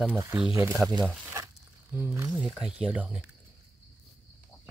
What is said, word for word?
ตั้งมาปีเห็ดครับพี่น้องเห็ดไข่เขียวดอกเนี่ย